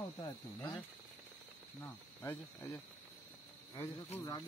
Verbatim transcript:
होता है तू ना ना ऐसे ऐसे ऐसे